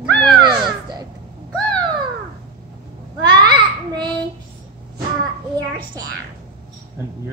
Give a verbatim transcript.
More realistic. What makes an ear sound? An ear